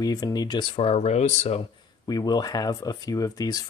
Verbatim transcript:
we even need just for our rows, so we will have a few of these